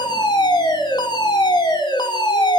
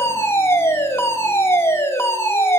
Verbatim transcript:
(no speech)